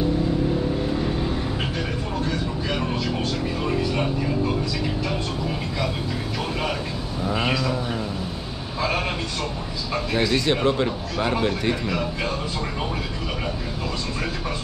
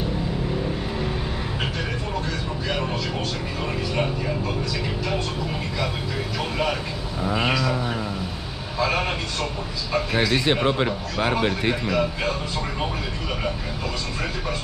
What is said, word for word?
El teléfono que desbloquearon los llamó servidor en Islandia, donde se encriptaron su comunicado entre John Lark ah. y esta mujer. Alana Mitsopolis, Cardicia Proper Barber Treatment. Le ha dado el sobrenombre de Viuda Blanca. Todo es un frente para su